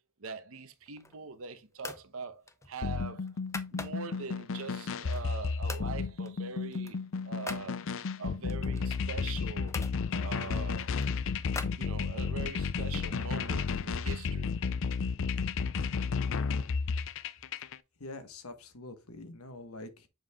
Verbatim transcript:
that these people that he talks about have more than just uh, a life, but very uh, a very special, uh, you know, a very special moment in history. Yes, absolutely. You know, like